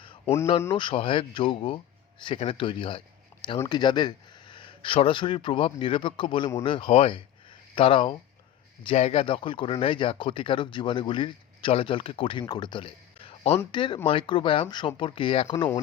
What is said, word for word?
অন্যান্য সহায়ক যৌগ সেখানে তৈরি হয়। এমনকি যাদের সরাসরি প্রভাব নিরপেক্ষ বলে মনে হয় তারাও জায়গা দখল করে নেয়, যা ক্ষতিকারক জীবাণুগুলির চলাচলকে কঠিন করে তোলে। অন্ত্রের মাইক্রোবায়াম সম্পর্কে এখনও